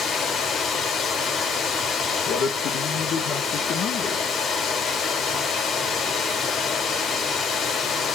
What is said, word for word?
What if the image is not just a number?